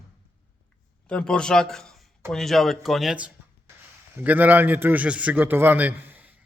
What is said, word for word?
Ten Porszak, poniedziałek koniec. Generalnie tu już jest przygotowany